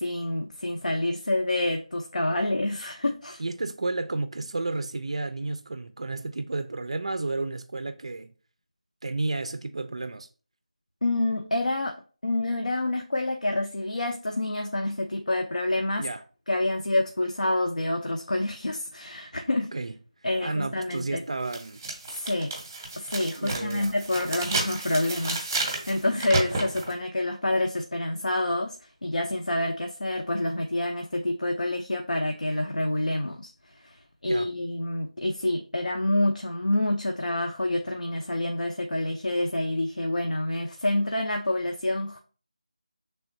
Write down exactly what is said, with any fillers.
sin, sin salirse de tus cabales. ¿Y esta escuela como que solo recibía a niños con, con este tipo de problemas o era una escuela que tenía ese tipo de problemas? Mm, era, no era una escuela que recibía a estos niños con este tipo de problemas Ya, que habían sido expulsados de otros colegios. ok. Eh, Ah, no, pues estos ya justamente, estaban. sí, sí, Ya, ya, justamente ya. por los mismos problemas. Entonces se supone que los padres esperanzados y ya sin saber qué hacer, pues los metían a este tipo de colegio para que los regulemos. Ya. Y, y sí, era mucho, mucho trabajo. Yo terminé saliendo de ese colegio y desde ahí dije, bueno, me centro en la población